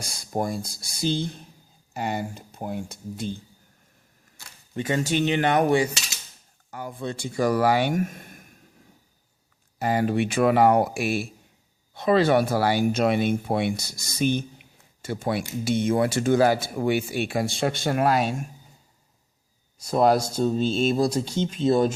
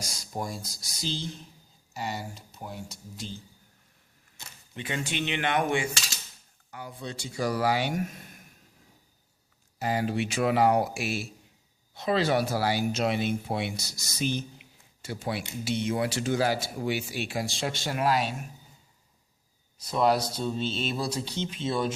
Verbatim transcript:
points C and point D. We continue now with our vertical line, and we draw now a horizontal line joining points C to point D. You want to do that with a construction line so as to be able to keep your